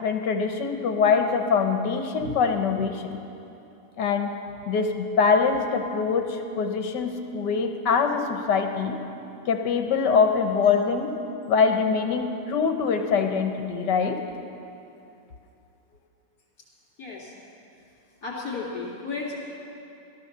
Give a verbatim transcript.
when tradition provides a foundation for innovation. And this balanced approach positions Kuwait as a society capable of evolving while remaining true to its identity, right? Yes, absolutely. Kuwait's